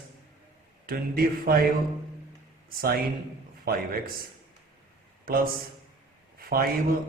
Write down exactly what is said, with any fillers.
twenty-five sine five x plus five